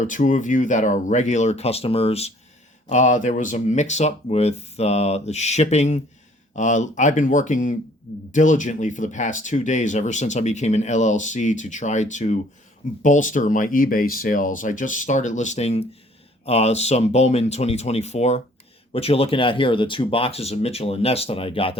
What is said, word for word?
two of you that are regular customers. Uh, there was a mix-up with uh, the shipping. Uh, I've been working diligently for the past two days, ever since I became an L L C, to try to bolster my eBay sales. I just started listing uh, some Bowman twenty twenty-four. What you're looking at here are the two boxes of Mitchell and Ness that I got.